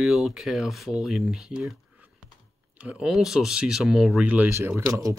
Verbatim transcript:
real careful in here. I also see some more relays here. We're gonna open